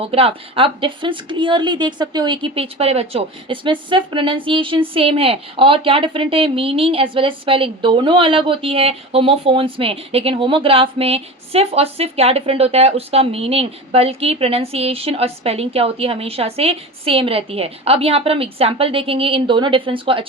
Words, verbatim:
Graph आप difference clearly देख सकते हो, एक ही पेज पर है बच्चों। इसमें सिर्फ प्रोनाउंसिएशन सेम है और क्या डिफरेंट है, meaning as well as spelling दोनों अलग होती है होमोफोन्स में, लेकिन होमोग्राफ में सिर्फ और सिर्फ क्या डिफरेंट होता है, उसका मीनिंग, बल्कि प्रोनाउंसिएशन और स्पेलिंग क्या होती है, हमेशा से सेम रहती है। अब यहाँ पर हम एग्जाम्पल देखेंगे इन दोनों डिफरेंस को